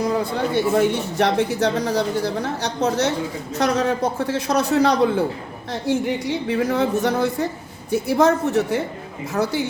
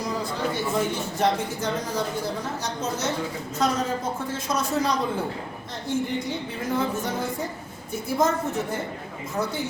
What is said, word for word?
যে এবার ইলিশ যাবে কি যাবে না যাবে কি যাবে না, এক পর্যায়ে সরকারের পক্ষ থেকে সরাসরি না বললেও হ্যাঁ ইনডিরেক্টলি বিভিন্নভাবে বোঝানো হয়েছে যে এবার পুজোতে ভারতে ইলিশ